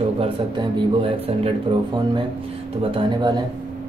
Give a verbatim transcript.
Show कर सकते हैं Vivo x hundred pro phone में। तो बताने वाले हैं